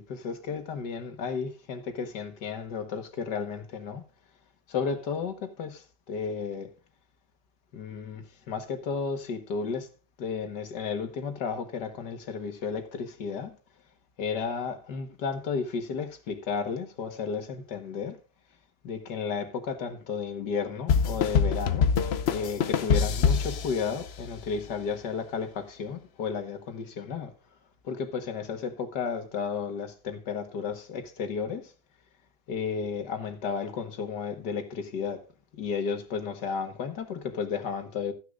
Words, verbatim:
Pues es que también hay gente que sí entiende, otros que realmente no. Sobre todo que pues eh, mm, más que todo si tú les en, es- en el último trabajo que era con el servicio de electricidad, era un tanto difícil explicarles o hacerles entender de que en la época tanto de invierno o de verano, eh, que tuvieran mucho cuidado en utilizar ya sea la calefacción o el aire acondicionado, porque pues en esas épocas, dado las temperaturas exteriores, eh, aumentaba el consumo de, de electricidad y ellos pues no se daban cuenta porque pues dejaban todo.